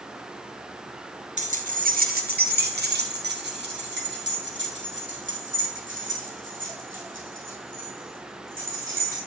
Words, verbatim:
(no speech)